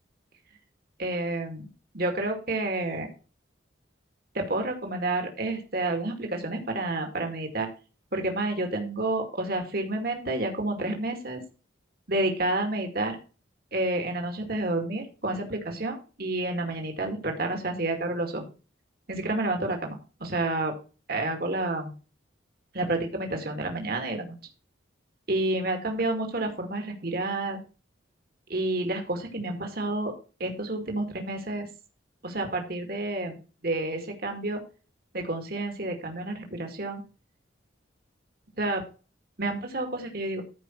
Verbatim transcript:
Eh, yo creo que te puedo recomendar este, algunas aplicaciones para, para meditar, porque más yo tengo, o sea, firmemente ya como tres meses dedicada a meditar eh, en la noche antes de dormir con esa aplicación y en la mañanita al despertar, o sea, así de que abro los ojos. Ni siquiera me levanto de la cama, o sea, eh, hago la, la práctica de meditación de la mañana y de la noche. Y me ha cambiado mucho la forma de respirar y las cosas que me han pasado estos últimos tres meses, o sea, a partir de, de ese cambio de conciencia y de cambio en la respiración, o sea, me han pasado cosas que yo digo,